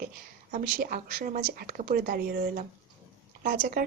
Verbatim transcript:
আমি সেই আকর্ষণের মাঝে আটকা পড়ে দাঁড়িয়ে রইলাম। রাজাকার